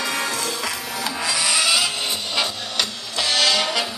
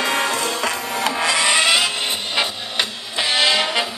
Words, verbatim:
(no speech)